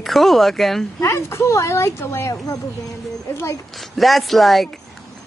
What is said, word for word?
Cool looking. That's cool. I like the way it rubber banded. It's like... That's like...